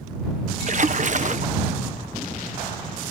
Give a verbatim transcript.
(no speech)